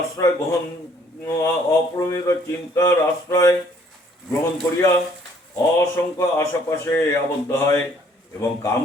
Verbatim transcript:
আশ্রয় গ্রহণ অপ্রমিত চিন্তার আশ্রয় গ্রহণ করিয়া অসংখ্য আশাপাশে আবদ্ধ হয় এবং কাম